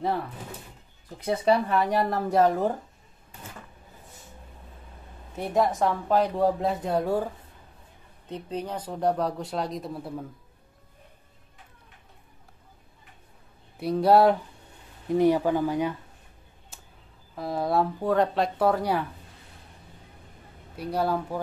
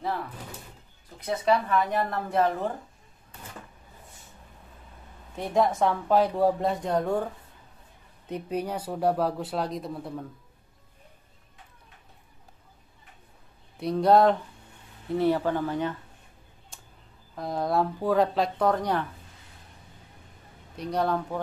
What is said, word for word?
Nah, sukses kan, hanya enam jalur, tidak sampai dua belas jalur. T V-nya sudah bagus lagi teman-teman. Tinggal ini apa namanya, e, lampu reflektornya, tinggal lampu